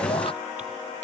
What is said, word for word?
(no speech)